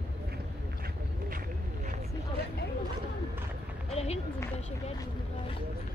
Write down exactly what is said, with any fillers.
Da hinten sind welche, gell, die sind bereit.